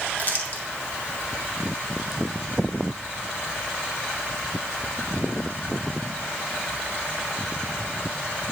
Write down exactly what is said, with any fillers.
(no speech)